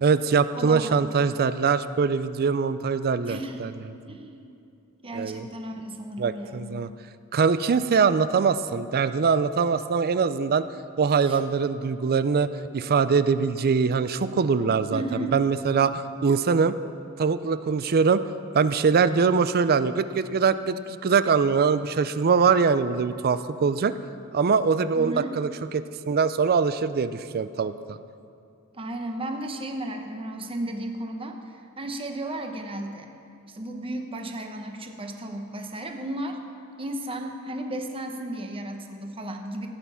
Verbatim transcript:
Evet, yaptığına şantaj derler. Böyle videoya montaj derler derlerdi. Yani Gerçekten öyle sanırım baktığın ya. zaman. Kan- Kimseye anlatamazsın. Derdini anlatamazsın ama en azından o hayvanların duygularını ifade edebileceği, hani şok olurlar Hı zaten. hı. Ben mesela insanım. Tavukla konuşuyorum. Ben bir şeyler diyorum, o şöyle anlıyor. Gıt gıt gıdak gıt gıt gıdak anlıyor. Yani bir şaşırma var, yani burada bir tuhaflık olacak. Ama o da bir Hı on hı. dakikalık şok etkisinden sonra alışır diye düşünüyorum tavukta. Aynen. Ben bir de şeyi merak ediyorum senin dediğin konudan. Hani şey diyorlar ya genelde. İşte bu büyük baş hayvanlar, küçük baş tavuk vesaire. Bunlar insan hani beslensin diye yaratıldı falan gibi